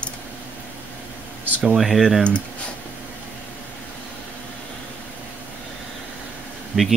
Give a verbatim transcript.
let's go ahead and begin